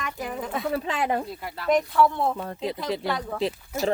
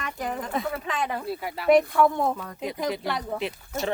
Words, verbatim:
chờ không phải đâu về không một cái theo lại rồi